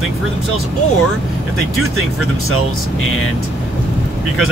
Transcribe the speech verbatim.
think for themselves, or if they do think for themselves and because